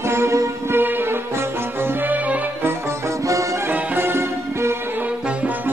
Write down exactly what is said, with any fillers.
(no speech)